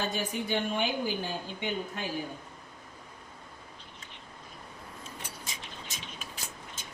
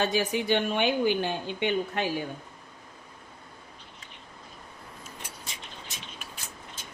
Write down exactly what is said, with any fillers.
જે સીઝનનું આવ્યું હોય ને એ પેલું ખાઈ લેવાય.